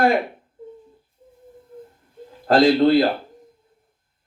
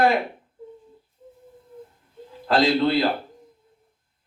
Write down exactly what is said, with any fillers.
Hallelujah.